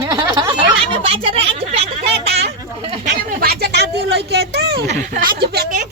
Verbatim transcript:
Ini baca deh, aja biar kita. Ayo baca nanti lo kita. Aja biar